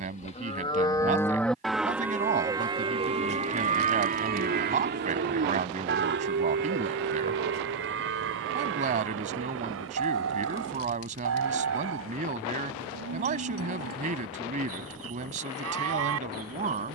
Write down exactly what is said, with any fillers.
him that he had done nothing, nothing at all, but that he didn't intend to have any of the Hawk family around the old orchard while he lived there. I'm glad it is no one but you, Peter, for I was having a splendid meal here, and I should have hated to leave it, a glimpse of the tail end of a worm